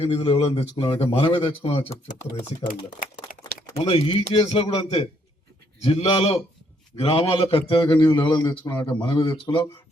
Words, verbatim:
నిధులు ఎవరైనా తెచ్చుకున్నామంటే మనమే తెచ్చుకున్నామని చెప్పి చెప్తారు ఎస్సీ కాలేజీలో. మన ఈజీఎస్ లో కూడా అంతే, జిల్లాలో గ్రామాలకు అత్యధిక నిధులు ఎవరైనా తెచ్చుకున్నామంటే మనమే తెచ్చుకున్నాం.